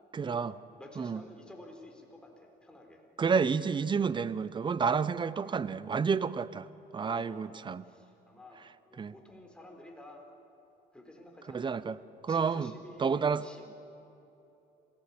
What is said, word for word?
그럼. 며칠 음. 지나면 잊어버릴 수 있을 것 같아. 편하게. 그래, 잊, 잊으면 되는 거니까. 그건 나랑 생각이 똑같네. 완전히 똑같다. 아이고, 아마 참. 아마 그래. 보통 사람들이 다 그렇게 생각하지 그러지 않을까? 않을까? 그럼, 진부심이 더군다나, 심